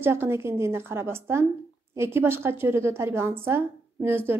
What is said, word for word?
жакын экендигине карабастан эки башка чөйрөдө тарбияланса мүнөздөрү